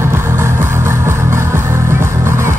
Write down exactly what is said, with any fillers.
(no speech)